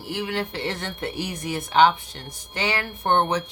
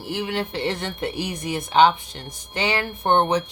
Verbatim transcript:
even if it isn't the easiest option. Stand for what